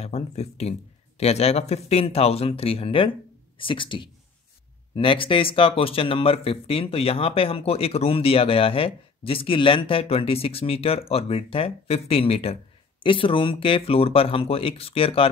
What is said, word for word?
One fifteen, तो यह जाएगा fifteen thousand three hundred sixty. Next है इसका क्वेश्चन नंबर फिफ्टीन। तो यहाँ पे हमको एक रूम दिया गया है जिसकी लेंथ है ट्वेंटी सिक्स मीटर और विड्थ है फिफ्टीन मीटर। इस रूम के फ्लोर पर हमको एक स्क्वायर कार